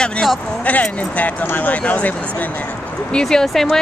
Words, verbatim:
That had an impact on my life. I was able to spend that. Do you feel the same way?